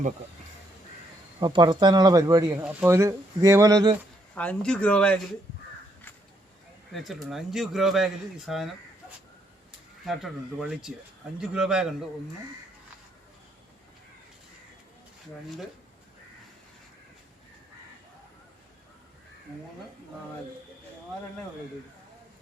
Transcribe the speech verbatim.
വെക്കുക. അപ്പോൾ പറത്താനുള്ള പരിപാടിയാണ്. അപ്പോൾ ഒരു ഇതേപോലെ ഒരു അഞ്ച് ഗ്രോ ബാഗിൽ വെച്ചിട്ടുണ്ട്. അഞ്ച് ഗ്രോ ബാഗിൽ ഈ സാധനം നട്ടിട്ടുണ്ട്. വള്ളിച്ചീര അഞ്ച് ഗ്രോ ബാഗുണ്ട്. ഒന്ന്, രണ്ട്, മൂന്ന്, നാല് നാലെണ്ണേ ഉള്ളൂ.